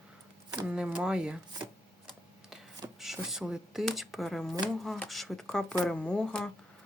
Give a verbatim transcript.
немає. Щось летить, перемога, швидка перемога.